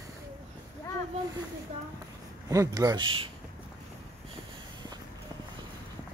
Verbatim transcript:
Ja, want het is daar. Wat blijft?